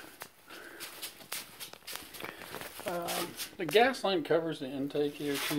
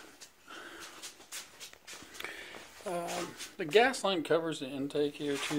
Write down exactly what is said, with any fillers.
Um, the gas line covers the intake here too.